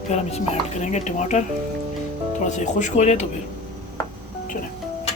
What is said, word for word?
फिर हम इसमें ऐड करेंगे टमाटर, थोड़ा सा खुश्क हो जाए तो फिर चलें